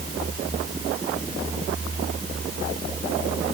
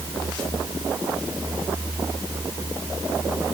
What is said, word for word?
(no speech)